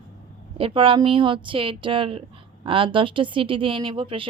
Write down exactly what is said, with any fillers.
এরপর আমি হচ্ছে এটার দশটা সিটি দিয়ে নেব প্রেসার